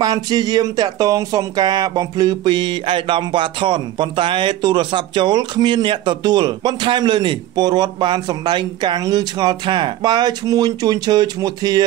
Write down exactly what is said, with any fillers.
ปานชีเยี่ยมแต่ตองสมกาบอมพลือปีไอดำวาทอนปนตายตูรศัพท์โจลขมิ้นเนี่ยต่อตัวบนไทม์เลยนี่ปวดบานสำได้กลางเงือกชงอท่าบายชมูนจูนเชยชมูเทีย